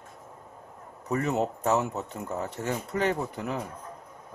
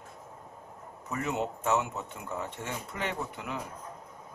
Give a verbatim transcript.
볼륨 업 다운 버튼과 재생 플레이 버튼은